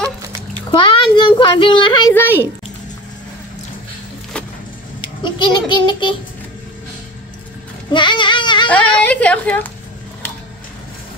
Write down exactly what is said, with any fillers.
Khoan, dừng khoảng dừng là hai giây. Niki, Niki, Niki. Ngã, ngã, ngã, ngã. Ê, kìa, kìa.